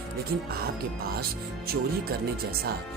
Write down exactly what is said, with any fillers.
लेकिन आपके पास चोरी करने जैसा